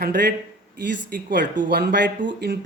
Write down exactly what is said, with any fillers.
hundred is equal to one by two into